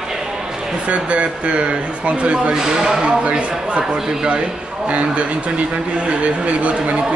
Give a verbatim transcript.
He said that uh, his sponsor is very good, he is a very supportive guy, and uh, in twenty twenty he will go to many places.